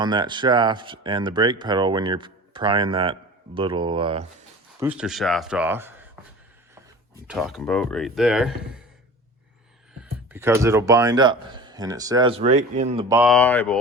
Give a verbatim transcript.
on that shaft and the brake pedal when you're prying that little uh, booster shaft off. I'm talking about right there, because it'll bind up. And it says right in the Bible